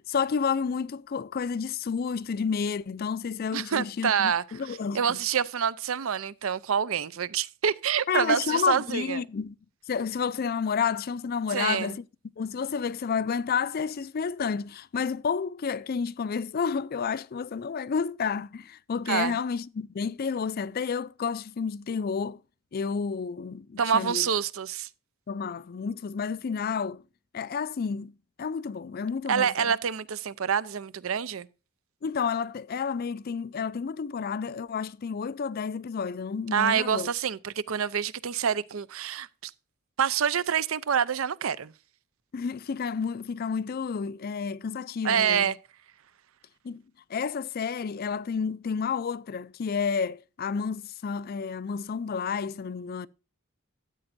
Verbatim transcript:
Só que envolve muito co- coisa de susto, de medo. Então, não sei se é o ti- o estilo Tá. que você Eu vou gosta. assistir ao final de semana, então, com alguém, porque pra não É, assistir chama sozinha. alguém. Se você falou que você é namorado, chama seu namorado. Sim. Assiste. Ou se você vê que você vai aguentar, você assiste o restante. Mas o pouco que, que a gente conversou, eu acho que você não vai gostar. Porque é Tá. realmente bem terror. Assim, até eu que gosto de filme de terror, eu tinha Tomavam medo. sustos. Tomava muitos, mas o final é, é assim, é muito bom, é muito boa Ela, a ela série. tem muitas temporadas, é muito grande? Então, ela, te- ela meio que tem, ela tem uma temporada, eu acho que tem oito ou dez episódios, eu não, não Ah, eu lembro gosto agora. assim, porque quando eu vejo que tem série com. Passou de três temporadas, já não quero. Fica, mu- fica muito é, cansativo mesmo. É. E essa série, ela tem, tem uma outra, que é a Mansão, é, a Mansão Bly, se eu não me engano.